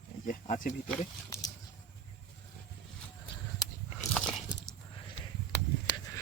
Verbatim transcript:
এই যে আছে ভিতরে।